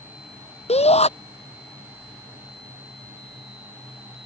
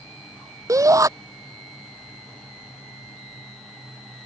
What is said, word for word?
What?